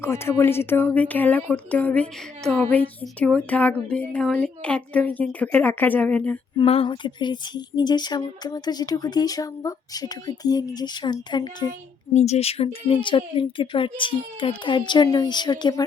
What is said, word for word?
কথা বলে যেতে হবে, খেলা করতে হবে, তবেই কিন্তু ও থাকবে, নাহলে একদমই কিন্তু ওকে রাখা যাবে না। মা হতে পেরেছি, নিজের সামর্থ্য মতো যেটুকু দিয়ে সম্ভব সেটুকু দিয়ে নিজের সন্তানকে নিজের সন্তানের যত্ন নিতে পারছি, তার তার জন্য ঈশ্বরকে আমার